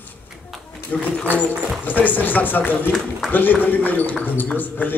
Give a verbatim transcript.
यो गीतको जसरी शीर्षक छ गल्ली गल्ली गल्लीमा यो गीत गाउनुहोस्।